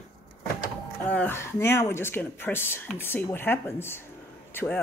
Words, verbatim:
Uh, now we're just going to press and see what happens to our